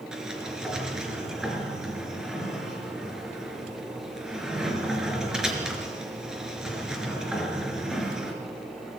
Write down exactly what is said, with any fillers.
(no speech)